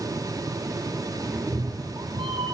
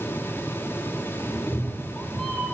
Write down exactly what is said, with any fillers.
(no speech)